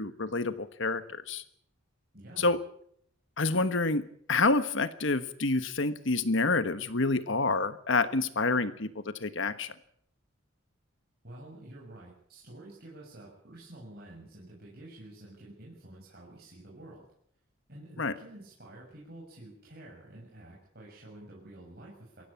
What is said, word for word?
relatable characters. Yeah. So I was wondering, how effective do you think these narratives really are at inspiring people to take action? Well, you're right. Stories give us a personal lens into big issues and can influence how we see the world. And they Right. can inspire people to care and act by showing the real life effects